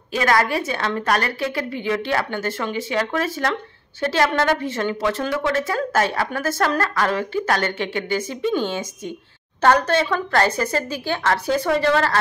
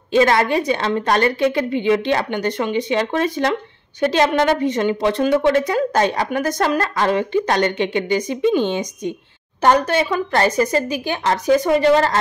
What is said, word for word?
এর আগে যে আমি তালের কেকের ভিডিওটি আপনাদের সঙ্গে শেয়ার করেছিলাম সেটি আপনারা ভীষণই পছন্দ করেছেন, তাই আপনাদের সামনে আরও একটি তালের কেকের রেসিপি নিয়ে এসেছি। তাল তো এখন প্রায় শেষের দিকে, আর শেষ হয়ে যাওয়ার